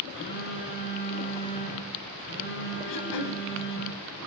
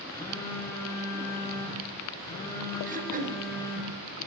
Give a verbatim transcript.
(no speech)